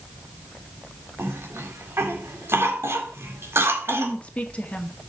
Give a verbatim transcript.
I didn't speak to him.